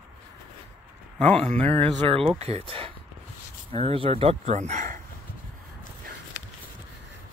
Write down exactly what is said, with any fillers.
Oh, and there is our locate. There is our duck run.